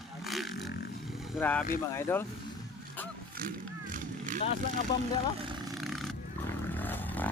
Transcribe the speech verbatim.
Grabe mga idol. Taas lang abang dia lah.